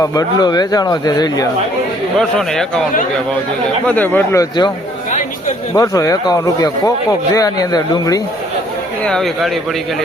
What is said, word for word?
બદલો વેચાણો છે બસો ને એકાવન રૂપિયા ભાવ છે બધો બદલો છે બસો એકાવન રૂપિયા કોક કોક છે આની અંદર ડુંગળી એ આવી કાઢી પડી ગયેલી